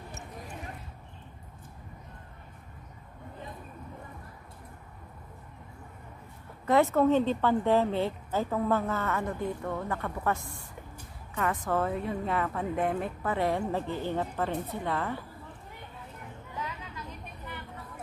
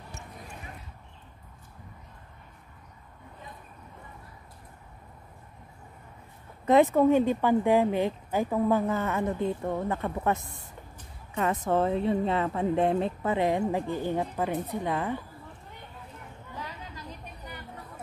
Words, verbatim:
Guys, kung hindi pandemic, ay itong mga ano dito, nakabukas. Kaso, yun nga, pandemic pa rin, nag-iingat pa rin sila.